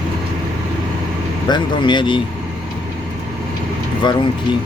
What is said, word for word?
będą mieli warunki